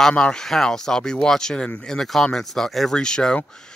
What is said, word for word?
by my house. I'll be watching and in the comments though every show.